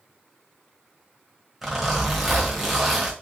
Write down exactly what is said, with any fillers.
(no speech)